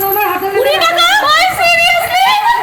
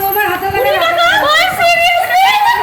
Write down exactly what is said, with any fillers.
আমার হাতে লাগে ভাই সিরিয়াসলি